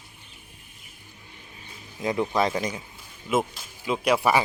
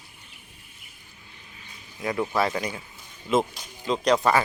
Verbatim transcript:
เดี๋ยวดูควายตัวนี้ครับลูกลูกแก้วฟ้า